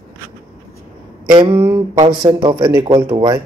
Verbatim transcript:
m percent of n equal to y.